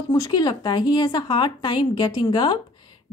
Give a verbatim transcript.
मुश्किल लगता है, he has a hard time getting up